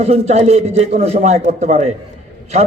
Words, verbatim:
প্রশাসন চাইলে এটি যে কোনো সময় করতে পারে।